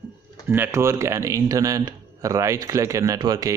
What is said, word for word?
network and internet, right click in network